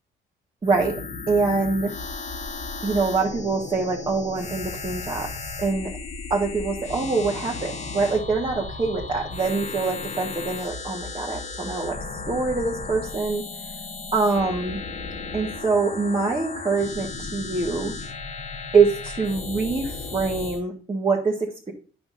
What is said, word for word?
Right. And, you know, a lot of people will say like, "Oh, well, I'm in between jobs." And other people say, "Oh, well, what happened?" Right? Like, they're not okay with that. Then you feel like defensive. Then you're like, "Oh my God, I have to tell my whole life story to this person." Um, and so my encouragement to you is to reframe what this expe